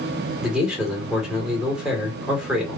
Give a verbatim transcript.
The geishas, unfortunately, though fair, are frail.